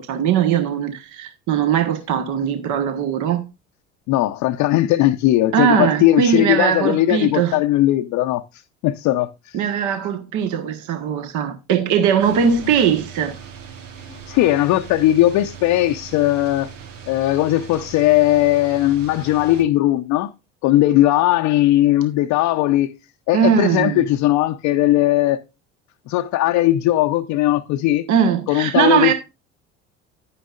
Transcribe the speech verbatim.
cioè almeno io non, non ho mai portato un libro al lavoro. No, francamente neanch'io, cioè di Ah, partire, quindi uscire mi di aveva casa con l'idea di colpito. portarmi un libro, no, questo no. Mi aveva colpito questa cosa. E- ed è un open space. Sì, è una sorta di, di open space, eh, eh, come se fosse, eh, immagino una living room, no? Con dei divani, un- dei tavoli, e, e per esempio ci Mm, sono anche delle sorta area di gioco, chiamiamola così, mm. con un No, no, tavolo ma di...